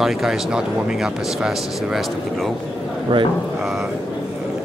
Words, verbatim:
Antarctica is not warming up as fast as the rest of the globe. Right. Uh,